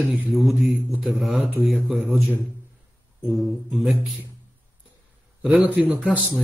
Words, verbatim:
ljudi u Tevratu, iako je rođen u Mekki. Relativno kasno